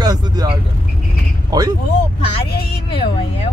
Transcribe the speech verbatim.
caixa de água. Oi? Ô, oh, pare aí, meu. Aí é